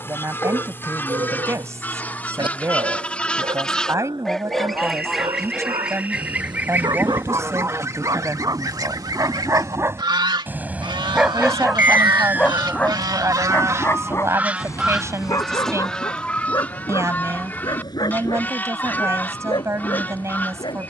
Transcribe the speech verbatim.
the non-entertaining the guests, said Will, because I know what interests each of them and what to say to different people. We said with unintelligible, the words were uttered not so identification was distinct. Yeah, man. And then went their different ways, still burdening the nameless for